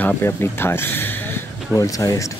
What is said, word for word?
यहाँ पे अपनी थार वर्ल्ड हाईएस्ट